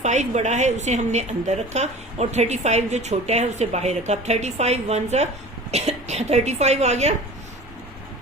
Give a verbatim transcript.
Five बड़ा है उसे हमने अंदर रखा और थर्टी फाइव जो छोटा है उसे बाहर रखा। थर्टी फाइव वन जा थर्टी फाइव आ गया,